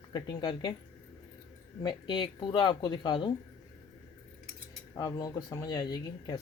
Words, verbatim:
Cutting करके मैं एक पूरा आपको दिखा दूं, आप लोगों को समझ आ जाएगी कैसे।